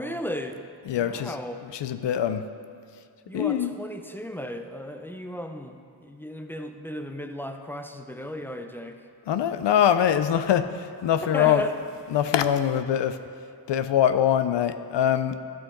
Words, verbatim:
Really? Yeah, which wow. is which is a bit um. You are twenty-two, mate. Uh, are you um getting a bit bit of a midlife crisis a bit early, are you, Jake? I know, no, mate. There's not nothing wrong, nothing wrong with a bit of bit of white wine, mate. Um,